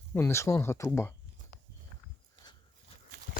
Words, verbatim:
Ну не шланг, а труба.